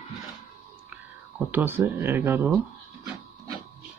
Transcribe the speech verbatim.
কত আছে এগারো